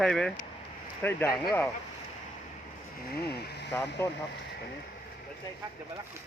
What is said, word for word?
ใช่ไหมใช่ด่างหรือเปล่าอืมสามต้นครับตอนนี้สนใจครับเดี๋ยวมารัก